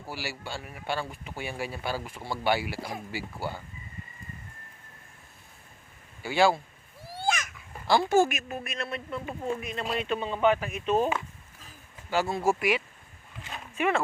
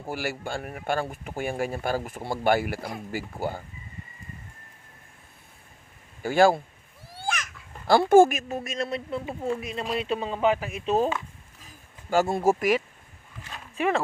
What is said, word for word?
Kulay, ano na, parang gusto ko yung ganyan, parang gusto ko mag-violet ang big ko ah. Yaw-yaw. Ang pugi-pugi naman, mapupugi naman ito mga batang ito. Bagong gupit. Sino na